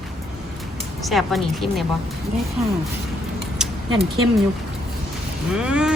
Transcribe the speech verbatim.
แซ่บปะนี่ทิมเนี่ยบอได้ค่ะยันเข้มอยู่อืม